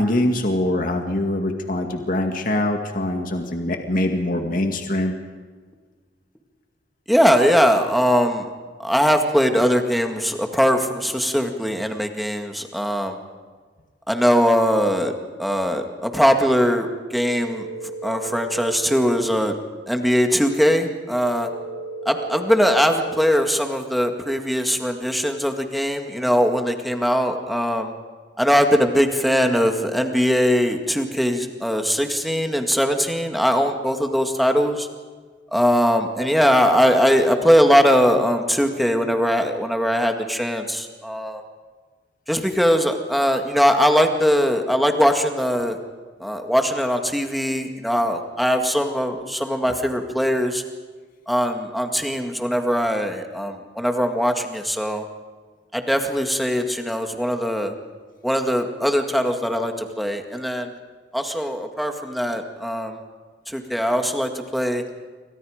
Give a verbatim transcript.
games, or have you ever tried to branch out, trying something ma- maybe more mainstream? Yeah, yeah. Um, I have played other games apart from specifically anime games. Um, I know uh, uh, a popular game uh, franchise too is uh, N B A two K. Uh, I've, I've been an avid player of some of the previous renditions of the game. You know, when they came out. Um, I know I've been a big fan of N B A two K uh, sixteen and seventeen. I own both of those titles. Um, and yeah, I, I, I play a lot of um, two K whenever I whenever I had the chance. Um, just because uh, you know I, I like the I like watching the uh, watching it on T V. You know I have some of some of my favorite players on on teams whenever I um, whenever I'm watching it. So I definitely say it's you know it's one of the one of the other titles that I like to play. And then also apart from that um, two K, I also like to play